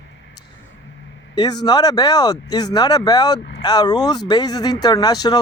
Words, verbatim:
It's not about, it's not about a rules-based international